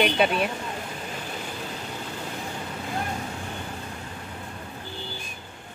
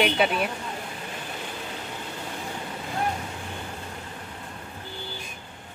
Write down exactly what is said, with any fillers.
Wait कर रही है।